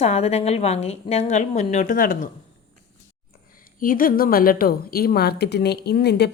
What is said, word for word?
സാധനങ്ങൾ വാങ്ങി ഞങ്ങൾ മുന്നോട്ട് നടന്നു. ഇതൊന്നുമല്ലട്ടോ ഈ മാർക്കറ്റിനെ ഇന്നിൻ്റെ